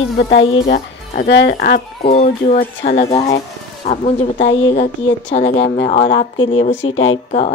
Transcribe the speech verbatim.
Please बताइएगा। अगर आपको जो अच्छा लगा है आप मुझे बताइएगा कि अच्छा लगा है, मैं और आपके लिए उसी टाइप का